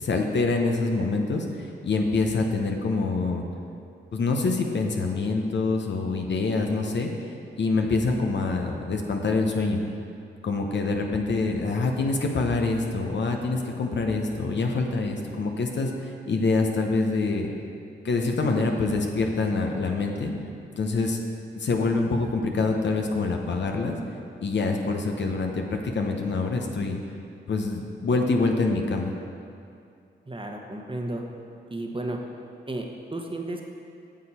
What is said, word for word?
se altera en esos momentos y empieza a tener como, pues no sé si pensamientos o ideas, no sé, y me empiezan como a espantar el sueño. Como que de repente, ah, tienes que pagar esto, o ah, tienes que comprar esto, o ya falta esto. Como que estas ideas tal vez de, que de cierta manera pues despiertan la, la mente. Entonces se vuelve un poco complicado tal vez como el apagarlas. Y ya es por eso que durante prácticamente una hora estoy pues vuelta y vuelta en mi cama. Claro, comprendo. Y bueno, eh, ¿tú sientes